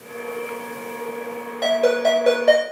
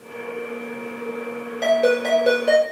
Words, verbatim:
(no speech)